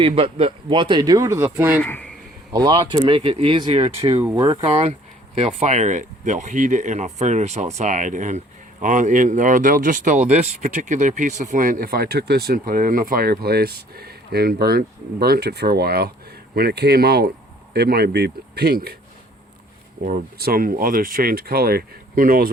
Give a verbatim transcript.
But the, what they do to the flint a lot to make it easier to work on, they'll fire it. They'll heat it in a furnace outside, and on in or they'll just throw this particular piece of flint. If I took this and put it in a fireplace and burnt burnt it for a while, when it came out, it might be pink or some other strange color. Who knows?